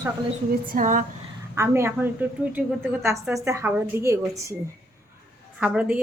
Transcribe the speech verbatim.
সকালে শুভেচ্ছা। আমি এখন একটু টুইটুই করতে করতে আস্তে আস্তে হাওড়ার দিকে এগোচ্ছি। হাওড়ার দিকে